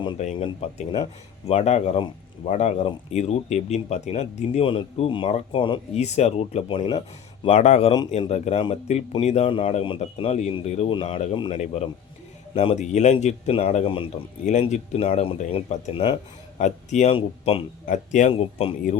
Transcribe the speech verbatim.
மன்றம் எங்கன்னு பார்த்தீங்கன்னா வடாகரம் வடாகரம் இது ரூட் எப்படின்னு பார்த்தீங்கன்னா திண்டிவனம் டு மரக்கோணம் ஈசிஆர் ரூட்டில் போனீங்கன்னா வடாகரம் என்ற கிராமத்தில் புனிதா நாடக மன்றத்தினால் இன்று இரவு நாடகம் நடைபெறும். நமது இளஞ்சிட்டு நாடக மன்றம் இளஞ்சிட்டு நாடக மன்றம் எங்கன்னு பார்த்தீங்கன்னா அத்தியாங்குப்பம் அத்தியாங்குப்பம் இரு